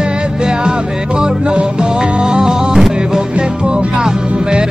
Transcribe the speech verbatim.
te ave por no vivo que poca me